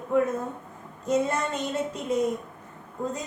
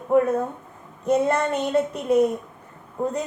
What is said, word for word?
எப்பொழுதும் எல்லா நேரத்திலே உதவி